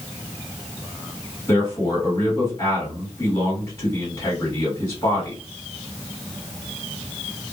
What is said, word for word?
Therefore, a rib of Adam belonged to the integrity of his body.